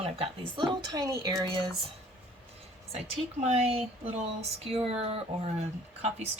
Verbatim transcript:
I've got these little tiny areas. As I take my little skewer or a coffee stirrer